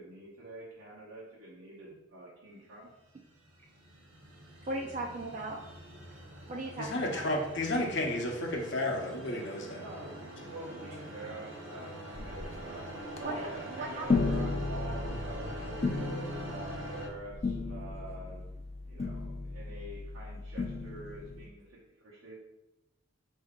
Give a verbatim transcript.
Today, Canada took a knee to uh, King Trump. What are you talking about? What are you talking about? He's not a Trump. He's not a king. He's a freaking pharaoh. Everybody knows that. What? What happened? Uh, you know, in a kind gesture as being the sixty-first state.